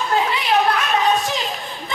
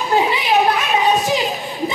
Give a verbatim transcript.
مهنيه ومعانا ارشيف